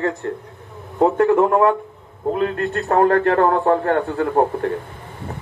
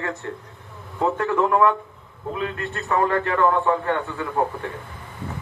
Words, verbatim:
প্রত্যেকে ধন্যবাদ Hooghly district sound light theatre honours welfare অ্যাসোসিয়েশনের পক্ষ থেকে।